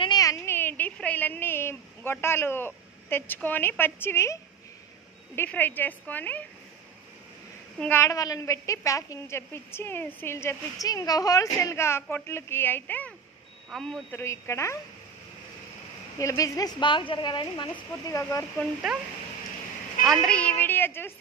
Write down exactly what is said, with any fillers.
అన్ని డీప్ ఫ్రైలన్నీ గొట్టాలు తెచ్చుకొని పచ్చివి డీప్ ఫ్రై చేసుకొని ఇంకా ఆడవాళ్ళని పెట్టి ప్యాకింగ్ చెప్పించి సీల్ చెప్పించి ఇంకా హోల్సేల్గా కొట్లకి అయితే అమ్ముతారు. ఇక్కడ వీళ్ళ బిజినెస్ బాగా జరగాలని మనస్ఫూర్తిగా కోరుకుంటూ అందరూ ఈ వీడియో చూసి